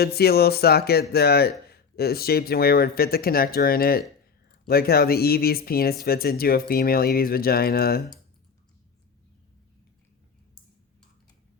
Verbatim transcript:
You should see a little socket that is shaped in a way where it fit the connector in it. Like how the Eevee's penis fits into a female Eevee's vagina.